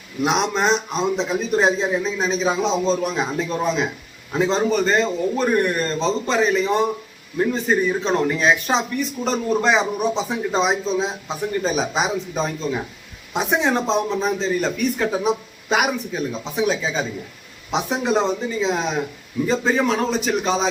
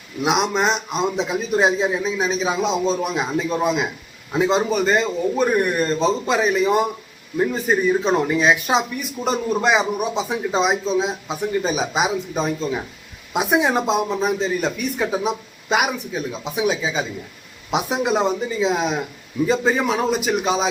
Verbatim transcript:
நாம அந்த கல்வித்துறை அதிகாரி என்னைக்கு நினைக்கிறாங்களோ அவங்க வருவாங்க, அன்னைக்கு வருவாங்க. அன்னைக்கு வரும்போது ஒவ்வொரு வகுப்பறையிலையும் மின்விசிறி இருக்கணும். நீங்க எக்ஸ்ட்ரா ஃபீஸ் கூட நூறுரூபா இரநூறுவா பசங்க கிட்ட வாங்கிக்கோங்க, பசங்க கிட்ட இல்ல பேரண்ட்ஸ் கிட்ட வாங்கிக்கோங்க. பசங்க என்ன பாவம் பண்ணாங்கன்னு தெரியல, ஃபீஸ் கட்டணும்னா பேரண்ட்ஸ் கேளுங்க, பசங்களை கேட்காதீங்க. பசங்களை வந்து நீங்க மிகப்பெரிய மன உளைச்சலுக்கு ஆளாக